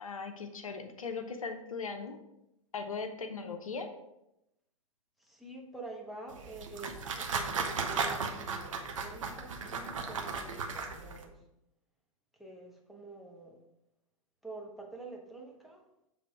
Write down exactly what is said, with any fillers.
Ay, qué chévere. ¿Qué es lo que estás estudiando? ¿Algo de tecnología? Sí, por ahí va, eh, de sistemas electrónicos y sistemas informáticos, que es como por parte de la electrónica.